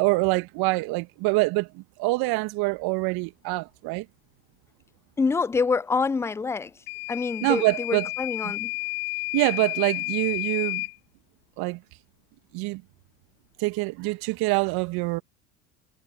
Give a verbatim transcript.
or like why, like but but, but all the ants were already out, right? No, they were on my leg. I mean, No, they, but they were but climbing on. yeah, but like you you like you take it you took it out of your